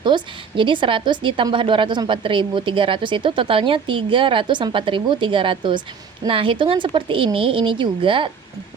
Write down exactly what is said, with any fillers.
ratus. Jadi seratus ditambah dua ratus empat ribu tiga ratus itu totalnya tiga ratus empat ribu tiga ratus. Nah, hitungan seperti ini ini juga